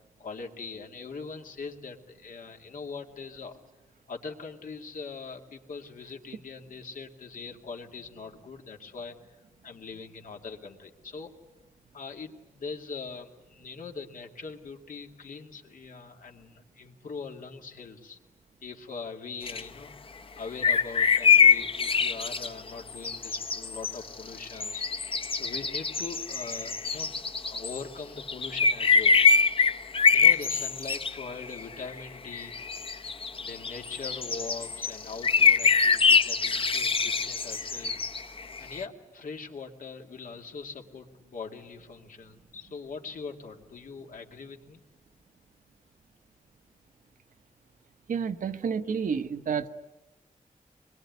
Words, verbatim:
quality, and everyone says that uh, you know what, there's uh, other countries uh, peoples visit India and they said this air quality is not good, that's why I'm living in other country. So uh, it there's uh, you know the natural beauty cleans uh, and improve our lungs health if uh, we uh, you know aware about, and we if we are uh, not doing this lot of pollutions. So we need to uh, you know overcome the pollution as well. You know the sunlight provide a vitamin D, then nature walks and outdoor activities that improve fitness as well. And yeah, fresh water will also support bodily function. So what's your thought? Do you agree with me? Yeah, definitely. That